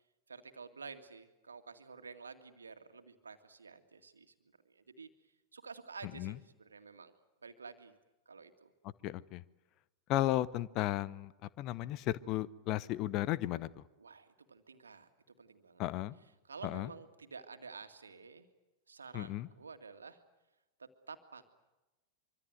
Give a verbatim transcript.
vertical blind sih, kau kasih hordeng lagi biar lebih privacy aja sih sebenarnya. Jadi suka-suka aja sih Mhm. sebenarnya memang, balik lagi kalau itu. Oke oke. Kalau tentang, apa namanya, sirkulasi udara gimana tuh? Wah itu penting Kak, itu penting banget. Heeh Kalau heeh. memang tidak ada A C, saran Mhm. aku adalah tetap pak